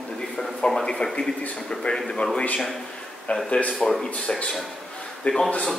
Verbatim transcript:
the different formative activities and preparing the evaluation uh, test for each section. The context of